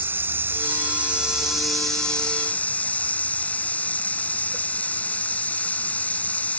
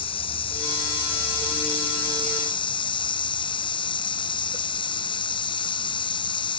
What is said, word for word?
(no speech)